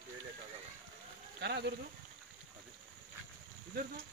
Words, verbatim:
ಕರ ಅದರದು ಇದರದು